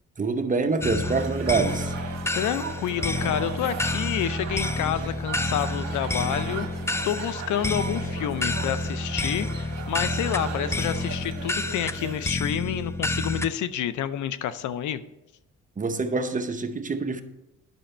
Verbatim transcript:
Tudo bem, Matheus? Quais novidades? Tranquilo, cara. Eu tô aqui, cheguei em casa cansado do trabalho, tô buscando algum filme pra assistir, mas sei lá, parece que eu já assisti tudo que tem aqui no streaming e não consigo me decidir. Tem alguma indicação aí? Você gosta de assistir que tipo de filme?